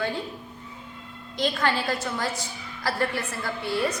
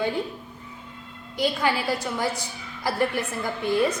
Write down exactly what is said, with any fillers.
वाली, एक खाने का चम्मच अदरक लहसुन का पेस्ट,